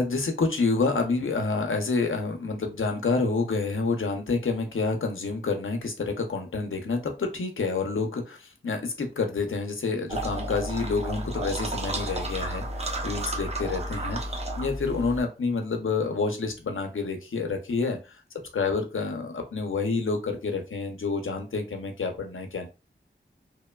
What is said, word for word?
जैसे कुछ युवा अभी भी अ, ऐसे अ, मतलब जानकार हो गए हैं, वो जानते हैं कि हमें क्या कंज़्यूम करना है, किस तरह का कंटेंट देखना है, तब तो ठीक है और लोग अ, स्किप कर देते हैं। जैसे जो कामकाजी लोग हैं, उनको तो वैसे ही समय नहीं रह गया है, रील्स देखते रहते हैं या फिर उन्होंने अपनी मतलब वॉच लिस्ट बना के देखी है रखी है, सब्सक्राइबर का अपने वही लोग करके रखे हैं, जो जानते हैं कि हमें क्या पढ़ना है, क्या